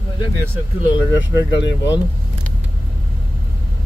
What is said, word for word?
Egy egészen különleges reggelin van.